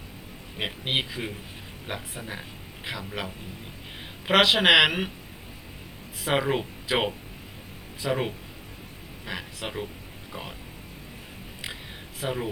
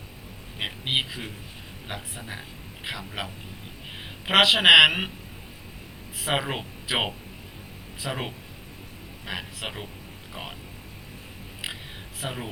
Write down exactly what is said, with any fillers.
เนี่ยนี่คือลักษณะคำเหล่านี้เพราะฉะนั้นสรุปจบสรุปมาสรุปก่อนสรุป